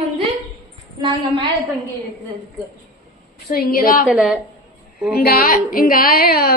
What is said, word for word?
வந்து நாங்க மேல தங்கி இருக்கு. சோ இங்க இங்க இங்க